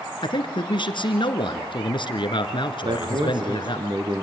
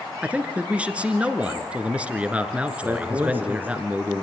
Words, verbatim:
I think that we should see no one for the mystery about Malfoy has been...